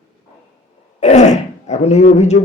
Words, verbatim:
এখন এই অভিযোগ